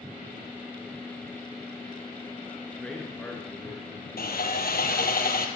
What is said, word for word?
creative part of it.